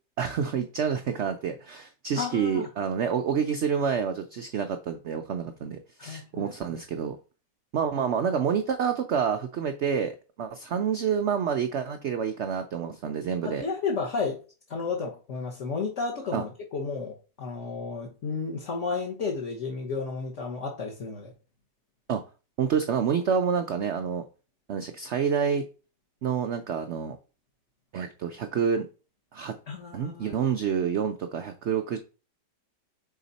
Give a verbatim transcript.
言っちゃうんじゃないかなって。知識、ああのね、お、お聞きする前はちょっと知識なかったんで、わかんなかったんで、あ、思ってたんですけど、まあまあまあ、なんかモニターとか含めて、まあさんじゅうまんまでいかなければいいかなって思ってたんで、全部あ、でで。あれば、はい、可能だと思います。モニターとかもあ、結構もう、あのーんさんまん円程度でゲーミング用のモニターもあったりするので。あ、本当ですか？なんかモニターもなんかね、あの、何でしたっけ、最大の、なんかあの、えっと、ひゃくはち、ん あ ?よんじゅうよん とかひゃくろく